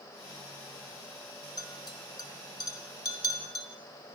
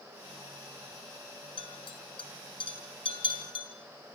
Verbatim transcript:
(no speech)